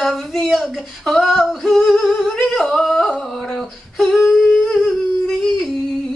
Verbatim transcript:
Via, oh,